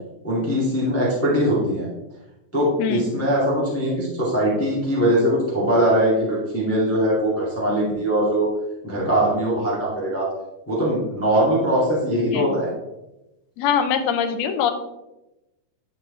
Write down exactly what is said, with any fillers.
उनकी इस चीज़ में एक्सपर्टीज़ होती है। तो हुँ। इसमें ऐसा कुछ नहीं है कि सोसाइटी की वजह से कुछ थोपा जा रहा है कि ग फीमेल जो है वो घर सँभालेगी और जो घर का आदमी है वो बाहर काम करेगा। वो तो नॉर्मल प्रोसेस यही तो हुँ। होता है। हाँ, मैं समझ रही हूँ नॉ